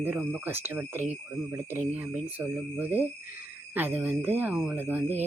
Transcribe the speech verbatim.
வந்து ரொம்ப கஷ்டப்படுத்துகிறீங்க, கொடுமைப்படுத்துகிறீங்க அப்படின்னு சொல்லும்போது அது வந்து அவங்களுக்கு வந்து